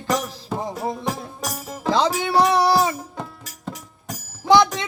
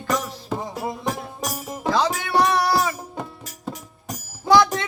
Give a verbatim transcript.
দোষ হলো অভিমান মাটি